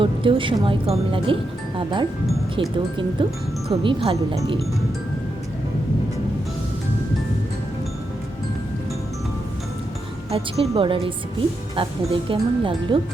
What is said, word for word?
করতেও সময় কম লাগে, আবার খেতেও কিন্তু খুবই ভালো লাগে। আজকের বড়া রেসিপি আপনাদের কেমন লাগলো